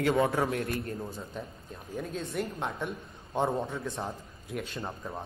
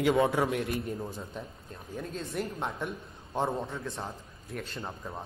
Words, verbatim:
कि वाटर में रीगेन हो सकता है यहाँ पे, यानी कि जिंक मेटल और वाटर के साथ रिएक्शन आप करवा